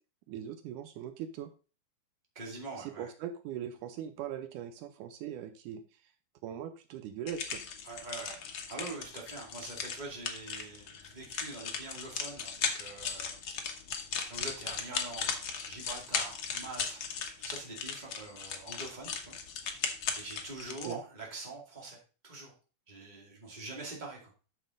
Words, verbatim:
Les autres, ils vont se moquer de toi. Quasiment, ouais, C'est pour ouais. ça que les Français, ils parlent avec un accent français, heu, qui est, pour moi, plutôt dégueulasse, quoi. Ouais, ouais, ouais. Ah ouais, ouais, tout à fait, hein. Moi, ça fait, tu vois, j'ai vécu dans des pays anglophones, donc heu, Angleterre, Irlande, Gibraltar, Malte, ça c'est des pays enfin, heu, anglophones, tu vois? Et j'ai Ouais. toujours l'accent français, toujours. J'ai je m'en suis jamais séparé, quoi.